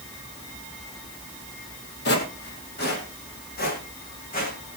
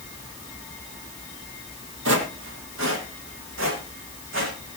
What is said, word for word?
(no speech)